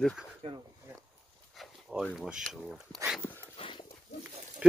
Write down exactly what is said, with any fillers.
देख, ay maşallah.